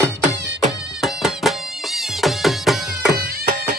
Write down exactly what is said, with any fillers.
(no speech)